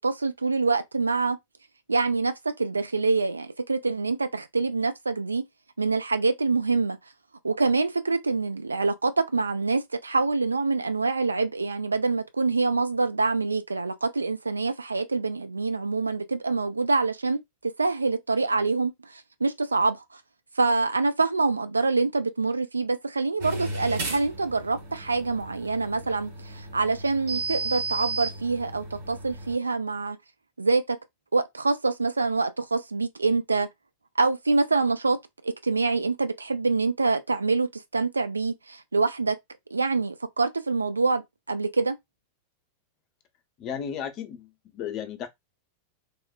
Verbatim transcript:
مُتصل طول الوقت مع يعني نَفْسك الداخلية، يعني فكرة إن أنت تختلي بنَفْسك دي من الحاجات المهمة، وكمان فكرة إن ال علاقاتك مع الناس تتحوّل لنوع من أنواع العبء، يعني بدل ما تكون هي مصدر دعم ليك، العلاقات الإنسانية في حياة البني آدمين عمومًا بتبقى موجودة علشان تسهّل الطريق عليهم مش تصعّبها. فأنا فاهمة ومقدّرة اللي أنت بتمُر فيه، بس خلّيني برضه أسألك، هل أنت جرّبت حاجة معيّنة مثلًا علشان تقدر تعبّر فيها أو تتصل فيها مع ذاتك، وقت تخصّص مثلًا وقت خاص بيك أنت، أو في مثلًا نشاط اجتماعي أنت بتحب إن أنت تعمله تستمتع بيه لوحدك، يعني فكّرت في الموضوع قبل كده؟ يعني أكيد ب يعني ده